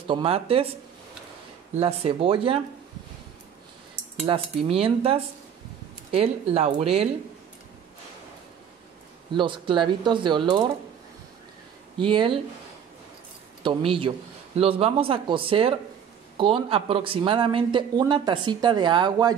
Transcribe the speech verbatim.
tomates, la cebolla, las pimientas, el laurel, los clavitos de olor y el tomillo. Los vamos a cocer con aproximadamente una tacita de agua.